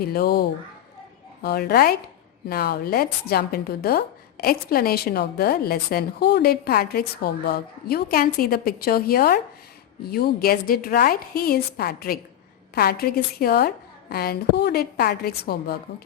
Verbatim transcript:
below. Alright, now let's jump into the explanation of the lesson. Who did Patrick's homework? You can see the picture here. You guessed it right. He is Patrick. Patrick is here. And who did Patrick's homework? Okay.